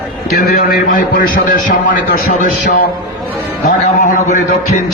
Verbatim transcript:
কেন্দ্রীয় নির্বাহী পরিষদের সম্মানিত সদস্য ঢাকা মহানগরী দক্ষিণ